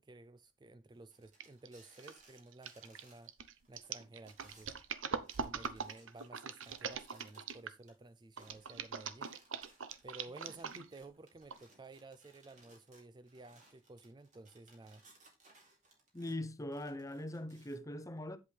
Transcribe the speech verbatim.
queremos que entre los tres, entre los tres queremos levantarnos una, una extranjera, entonces a Medellín van más extranjeras, también es por eso la transición hacia Medellín. Pero bueno, Santi, te dejo porque me toca ir a hacer el almuerzo y es el día que cocino, entonces nada. Listo, dale, dale, Santi, que después estamos hablando.